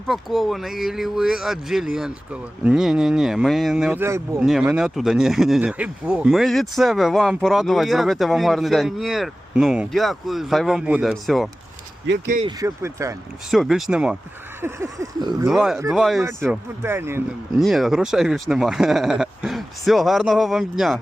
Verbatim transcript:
Упаковано, или ви від Зеленського? Ні, ні, ні, ми не, от... ні, ми не оттуда, ні, ні, ні. Ми від себе вам порадувати, ну, зробити вам гарний день. Ну, дякую за хай вам буде, все. Яке ще питання? Все, більш нема. Два, два і все. Питання нема. Ні, грошей більш нема. Все, гарного вам дня.